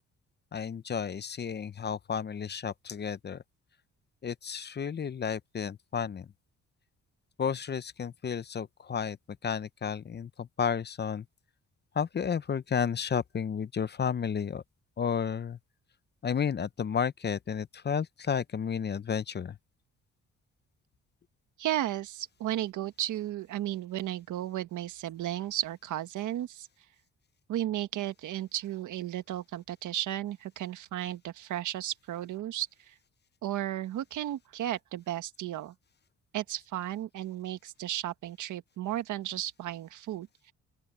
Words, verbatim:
I enjoy seeing how families shop together. It's really lively and fun. Groceries can feel so quiet, mechanical in comparison. Have you ever gone shopping with your family or, or I mean at the market and it felt like a mini adventure? Yes, when I go to, I mean, when I go with my siblings or cousins, we make it into a little competition who can find the freshest produce or who can get the best deal. It's fun and makes the shopping trip more than just buying food.